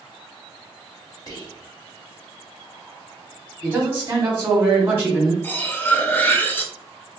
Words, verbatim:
He doesn't stand out so very much even.